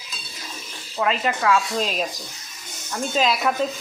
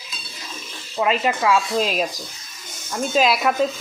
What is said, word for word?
কড়াইটা কাত হয়ে গেছে। আমি তো এক হাতে